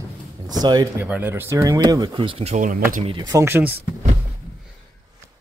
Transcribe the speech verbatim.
Inside we have our leather steering wheel with cruise control and multimedia functions.